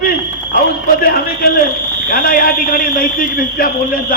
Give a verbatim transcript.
House मध्ये आम्ही केले. त्यांना या ठिकाणी नैतिकरित्या बोलण्याचा